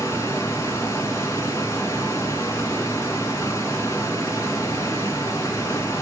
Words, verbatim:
(no speech)